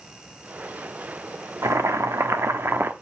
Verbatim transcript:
(no speech)